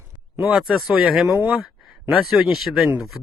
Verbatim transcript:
Ну а це соя ГМО. На сьогоднішній день в